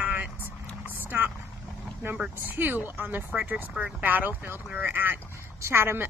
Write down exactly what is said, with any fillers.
At stop number two on the Fredericksburg battlefield, we were at Chatham